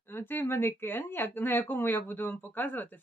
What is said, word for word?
Оцей манекен, як, на якому я буду вам показувати